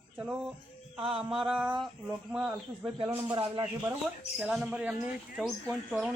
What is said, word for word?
ચલો આ અમારા બ્લોકમાં અલ્પેશભાઈ પહેલો નંબર આવેલા છે, બરાબર. પહેલા નંબર એમની ચૌદ પોઈન્ટ ચોરાણું